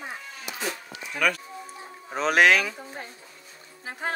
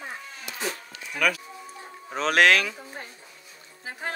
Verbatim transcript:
Rolling.